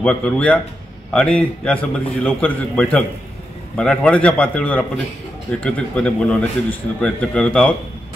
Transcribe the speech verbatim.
उभा करूया आणि या संबंधीची लवकरच एक बैठक मराठवाड्याच्या पातळीवर आपण एकत्रितपणे बोलवण्याच्या दृष्टीने प्रयत्न करत आहोत।